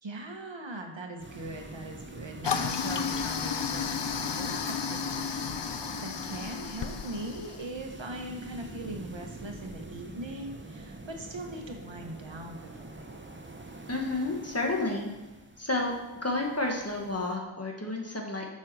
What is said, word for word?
Yeah, that is good, that is good. Yeah, self-calming exercises. Yeah, that can help me if I am kind of feeling restless in the evening, but still need to wind down before bed. Mm-hmm, certainly. So, going for a slow walk or doing some light